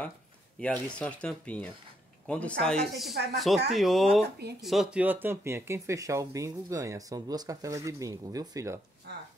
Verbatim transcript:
E ali são as tampinhas. Quando sair, sorteou, a sorteou a tampinha. Quem fechar o bingo ganha. São duas cartelas de bingo, viu, filho? Ah.